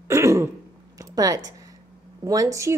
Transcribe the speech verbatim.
But once you